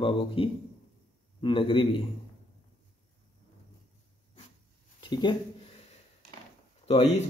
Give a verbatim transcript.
बाबों की नगरी भी है। ठीक है, तो आइए